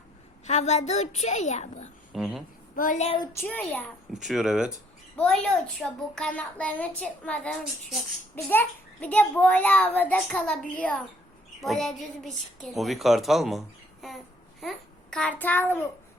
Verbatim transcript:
Havada uçuyor ya bu. Hı hı. Böyle uçuyor ya. Uçuyor evet. Böyle uçuyor. Bu kanatlarını çırpmadan uçuyor. Bir de bir de böyle havada kalabiliyor. Böyle o, düz bir şekilde. O bir kartal mı? Hı. Hı? Kartal mı?